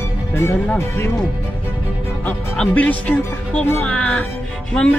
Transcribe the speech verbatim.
Dandan lang, free mo. Ang, ang bilis ng takbo mo ah. Mam